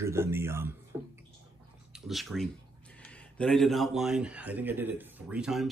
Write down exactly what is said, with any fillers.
than the um, the screen. Then I did an outline. I think I did it three times.